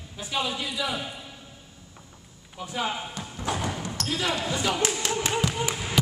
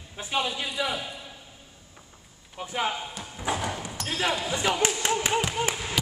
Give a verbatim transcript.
Let's go, let's get it done. Walk shot. Get it done. Let's go, move, move, move, move.